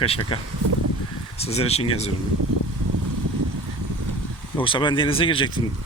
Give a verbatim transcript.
Şaka. Sizler için geziyorum. Yoksa ben denize girecektim.